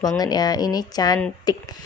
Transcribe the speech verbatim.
banget ya, ini cantik.